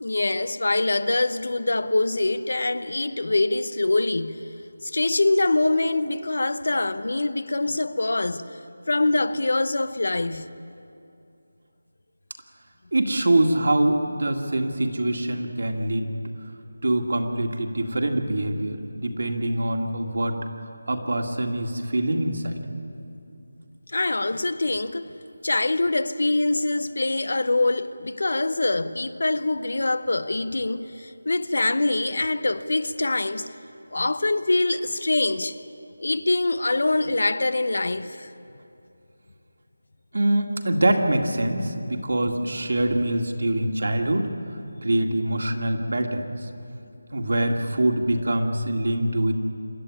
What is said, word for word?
Yes, while others do the opposite and eat very slowly, stretching the moment because the meal becomes a pause from the chaos of life. It shows how the same situation can lead to completely different behavior depending on what a person is feeling inside. I also think childhood experiences play a role because uh, people who grew up uh, eating with family at uh, fixed times often feel strange eating alone later in life. Mm, that makes sense because shared meals during childhood create emotional patterns where food becomes linked with